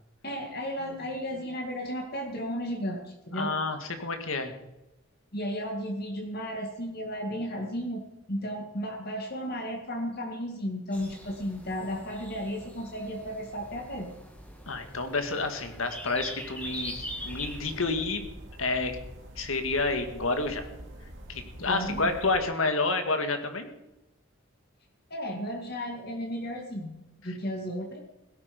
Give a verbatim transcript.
É, a ilha, a ilhazinha, na verdade, é uma pedrona gigante, entendeu? Ah, sei como é que é. E aí ela divide o mar assim, e lá é bem rasinho. Então, ma- baixou a maré, forma um caminhozinho. Então, tipo assim, da, da faixa de areia você consegue atravessar até a pedra. Ah, então dessa, assim, das praias que tu me, me indica aí, é, seria aí, Guarujá. Que, ah, sim, Guarujá. qual é que tu acha melhor? É Guarujá também? É, Guarujá é é melhorzinho do que as outras.